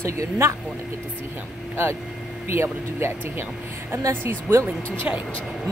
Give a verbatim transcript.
So you're not going to get to see him, uh, be able to do that to him unless he's willing to change.